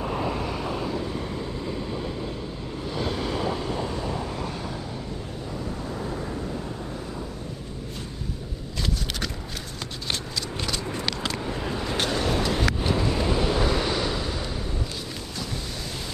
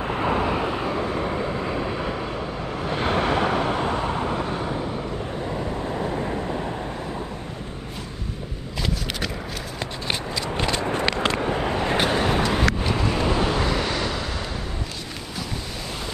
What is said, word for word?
(no speech)